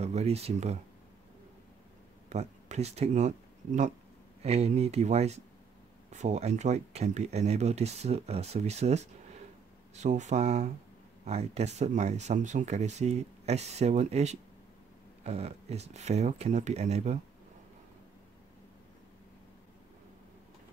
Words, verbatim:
very simple. But please take note, not any device for Android can be enabled these uh, services. So far, I tested my Samsung Galaxy S seven Edge. Uh, is failed, cannot be enabled.